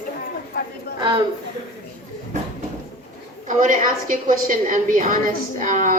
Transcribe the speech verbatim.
Um, I want to ask you a question and be honest. Uh,